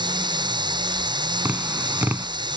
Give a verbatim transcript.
(no speech)